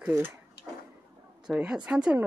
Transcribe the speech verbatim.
그 저희 산책로